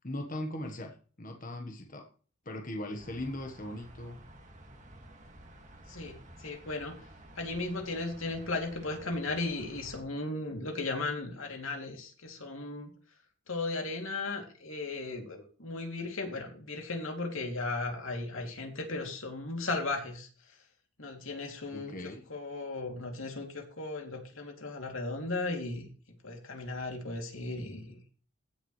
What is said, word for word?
No tan comercial, no tan visitado, pero que igual esté lindo, esté bonito. Sí, sí, bueno. Allí mismo tienes, tienes playas que puedes caminar y, y son lo que llaman arenales, que son todo de arena, eh, muy virgen. Bueno, virgen no porque ya hay, hay gente, pero son salvajes. No tienes Ok, un kiosco, no tienes un kiosco en dos kilómetros a la redonda y, y puedes caminar y puedes ir